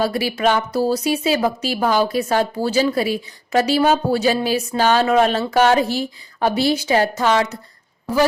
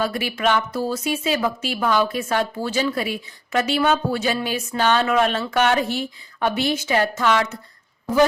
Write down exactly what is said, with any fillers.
सामग्री प्राप्त हो उसी से भक्ति भाव के साथ पूजन करें। प्रतिमा पूजन में स्नान और अलंकार ही अभीष्ट अर्थात